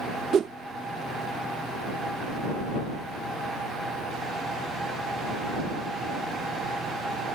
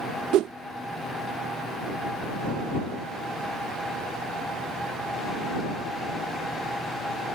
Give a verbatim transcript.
(no speech)